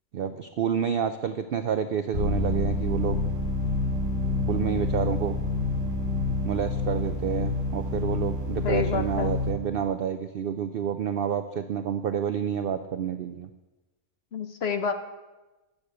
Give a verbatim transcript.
या स्कूल में ही आजकल कितने सारे केसेस होने लगे हैं कि वो लोग स्कूल में ही बेचारों को मोलेस्ट कर देते हैं और फिर वो लोग सही डिप्रेशन में बात आ है। जाते हैं बिना बताए किसी को, क्योंकि वो अपने माँ बाप से इतना कंफर्टेबल ही नहीं है बात करने के लिए। सही बात।